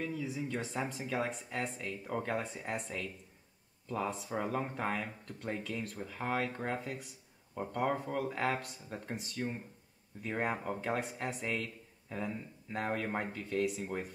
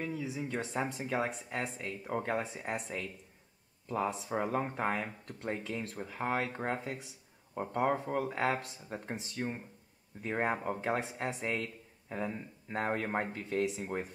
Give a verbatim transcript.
Been using your Samsung Galaxy S eight or Galaxy S eight Plus for a long time to play games with high graphics or powerful apps that consume the RAM of Galaxy S eight, and then now you might be facing with